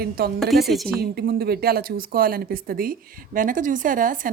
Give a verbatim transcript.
తొందరగా తెచ్చి ఇంటి ముందు పెట్టి అలా చూసుకోవాలనిపిస్తుంది. వెనక చూసారా